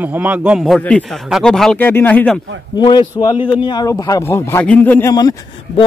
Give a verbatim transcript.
সমাগম ভৰ্তি আকৌ ভালকে এদিন আহি যাম মোৰ এই ছোৱালীজনী আৰু ভাগিনজনীয়ে মানে